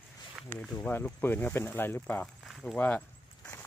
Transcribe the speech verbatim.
เลยดูว่าลูกปืนเขาเป็นอะไรหรือเปล่าหรือว่า